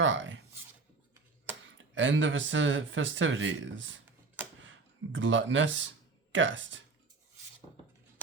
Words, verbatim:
Try. End the festivities. Gluttonous guest.